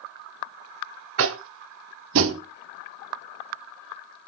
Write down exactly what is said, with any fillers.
(no speech)